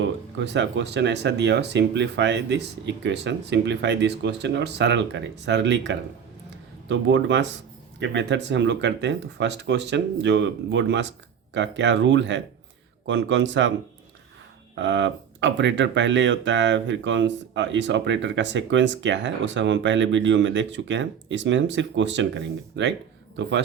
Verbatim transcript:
कोई सा क्वेश्चन ऐसा दिया हो, simplify this equation, simplify this question और सरल करें, सरलीकरण। तो बोर्ड मास के मेथड से हम लोग करते हैं। तो फर्स्ट क्वेश्चन जो बोर्ड मास का क्या रूल है, कौन कौन सा ऑपरेटर पहले होता है, फिर कौन इस ऑपरेटर का सीक्वेंस क्या है, वो सब हम पहले वीडियो में देख चुके हैं। इसमें हम सिर्फ क्वेश्चन करेंगे, राइट। तो फर्स्ट